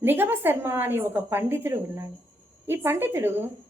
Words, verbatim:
నిగమ శర్మ అనే ఒక పండితుడు ఉన్నాడు. ఈ పండితుడు